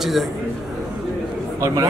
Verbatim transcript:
जाएगी। और